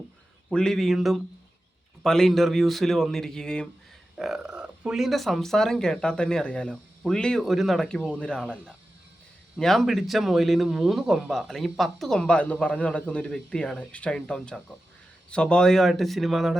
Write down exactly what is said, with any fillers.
പുള്ളി വീണ്ടും പല ഇൻ്റർവ്യൂസിൽ വന്നിരിക്കുകയും പുള്ളീൻ്റെ സംസാരം കേട്ടാൽ തന്നെ അറിയാലോ പുള്ളി ഒരു നടക്ക് പോകുന്ന ഒരാളല്ല. ഞാൻ പിടിച്ച മുയലിന് മൂന്ന് കൊമ്പ അല്ലെങ്കിൽ പത്ത് കൊമ്പ എന്ന് പറഞ്ഞു നടക്കുന്ന ഒരു വ്യക്തിയാണ് ഷൈൻ ടോം ചാക്കോ. സ്വാഭാവികമായിട്ട് സിനിമ നടൻ